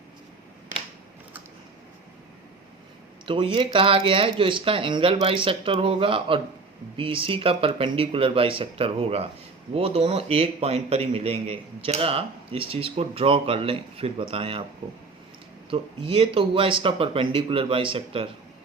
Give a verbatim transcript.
तो ये कहा गया है जो इसका एंगल बाइसेक्टर होगा और बी सी का परपेंडिकुलर बाइसेक्टर होगा वो दोनों एक पॉइंट पर ही मिलेंगे। जरा इस चीज़ को ड्रॉ कर लें फिर बताएं आपको। तो ये तो हुआ इसका परपेंडिकुलर बाइसेक्टर,